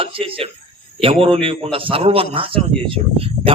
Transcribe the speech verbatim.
చేశాడు, ఎవరు లేకుండా సర్వనాశనం చేశాడు.